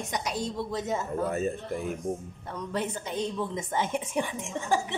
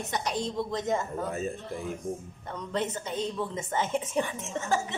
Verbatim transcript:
Sa kaibog ba dyan? Awaya sa kaibog. Tambay sa kaibog. Nasaya si Mati.